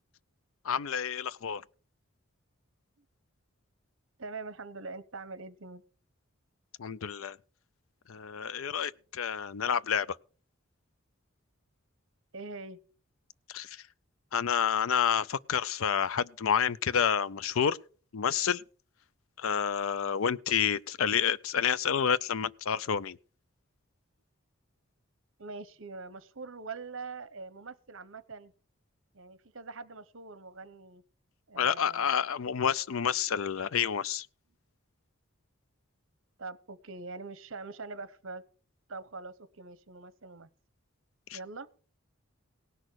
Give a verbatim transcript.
عاملة ايه؟ إيه الأخبار؟ تمام، الحمد لله. انت عامل ايه الدنيا؟ الحمد لله. آه، ايه رأيك آه، نلعب لعبة؟ ايه هي؟ أنا أنا أفكر في حد معين كده مشهور، ممثل. آه، وانتي تسألي تسألي أسئلة لغاية لما تعرفي هو مين. ماشي. مشهور ولا آه، ممثل عامة؟ يعني في كذا حد مشهور مغني. آه، لا، آه، آه، ممثل ممثل أي ممثل. طب اوكي، يعني مش مش هنبقى في. طب خلاص، اوكي، ماشي، ممثل ممثل. يلا.